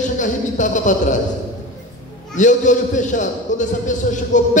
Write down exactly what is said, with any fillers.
Chega arrebitada para trás. E eu de olho fechado. Quando essa pessoa chegou perto